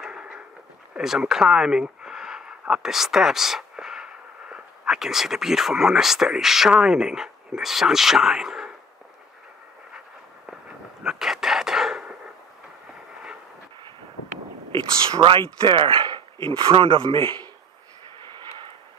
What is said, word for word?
As I'm climbing up the steps, I can see the beautiful monastery shining in the sunshine. Look at that. It's right there in front of me.